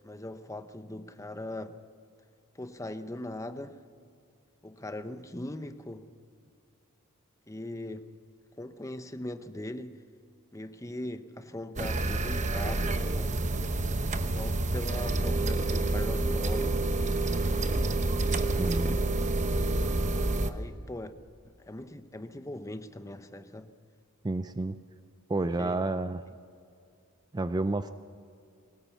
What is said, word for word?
Mas é o fato do cara, pô, sair do nada. O cara era um químico e com o conhecimento dele, meio que afrontar todo o caso, só pela própria Carlos. Aí, pô, é, é muito, é muito envolvente também a série, sabe? Sim, sim. Pô, Porque, já, já vi umas